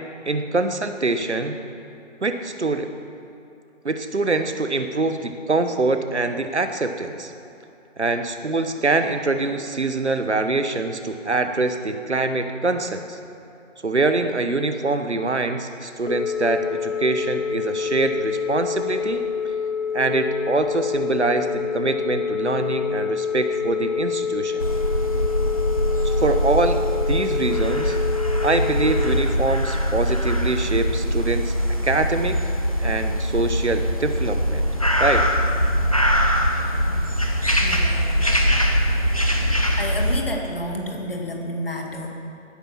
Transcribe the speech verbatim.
in consultation with, student, with students to improve the comfort and the acceptance. And schools can introduce seasonal variations to address the climate concerns. So, wearing a uniform reminds students that education is a shared responsibility, and it also symbolizes the commitment to learning and respect for the institution. So, for all these reasons, I believe uniforms positively shape students' academic and social development. Right? I agree that long term development matters